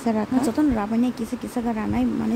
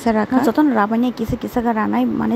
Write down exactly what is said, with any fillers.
रखा जतन राबानिया किसे किसे का राना माने